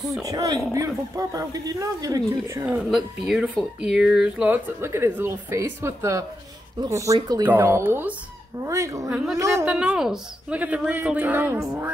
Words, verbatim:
Poor Charlie, a beautiful pup. How could you not get a cute yeah, Charlie? Look, beautiful ears. Lots of, look at his little face with the little wrinkly Stop. nose. Wrinkly I'm looking nose. at the nose. Look at the wrinkly nose.